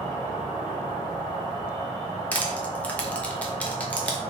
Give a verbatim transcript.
(no speech)